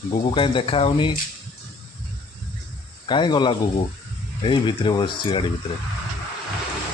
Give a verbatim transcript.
गुगु कहीं देखा होनी कहीं गला गुगु यही भितर बस गाड़ी भितर।